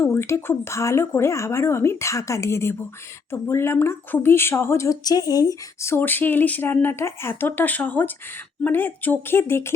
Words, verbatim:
উল্টে খুব ভালো করে আবারও আমি ঢাকা দিয়ে দেব। তো বললাম না খুবই সহজ হচ্ছে এই সর্ষে ইলিশ রান্নাটা, এতটা সহজ মানে চোখে দেখলে